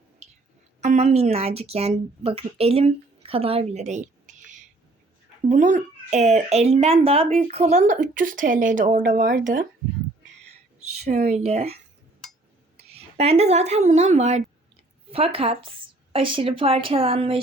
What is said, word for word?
Ama minnacık, yani bakın elim kadar bile değil. Bunun e, elimden daha büyük olanı da üç yüz T L'ydi, orada vardı. Şöyle. Bende zaten bundan vardı. Fakat aşırı parçalanmış,